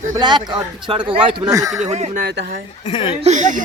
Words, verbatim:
Black और छड़ को व्हाइट बनाने के लिए होली मनाया जाता है।